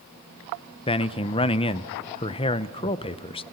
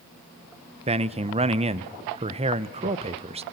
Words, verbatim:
Fanny came running in, her hair in curl papers,